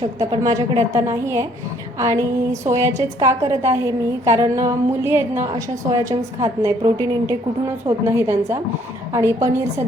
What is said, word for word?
शकतं, पण माझ्याकडे आता नाही आहे. आणि सोयाचेच का करत आहे मी, कारण मुली आहेत ना अशा सोया चंक्स खात नाही, प्रोटीन इंटेक कुठूनच होत नाही त्यांचा. आणि पनीर सध्या